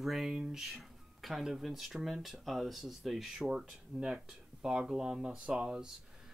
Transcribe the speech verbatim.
range kind of instrument. Uh, this is the short-necked Bagalama saws.